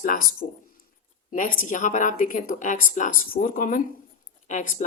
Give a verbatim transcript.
Plus four. Next यहाँ पर आप देखें तो x plus four common, x